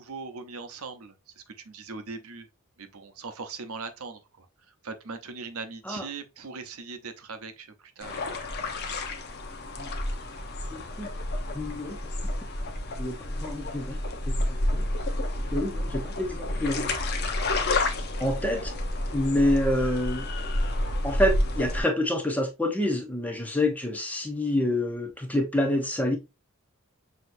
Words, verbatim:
nouveau remis ensemble, c'est ce que tu me disais au début, mais bon, sans forcément l'attendre, quoi. Enfin, de maintenir une Ah, amitié pour essayer d'être avec euh, plus tard. c'est ça, à nouveau, le pouvoir de Québec, c'est ça. Que j'ai pas d'exemple en tête, mais euh, en fait, il y a très peu de chances que ça se produise, mais je sais que si euh, toutes les planètes s'alignent,